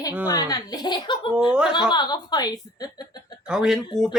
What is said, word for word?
เห็นกว่านั่นแล้วโอ้ยเขาบอกก็ปล่อยเขาเห็นกู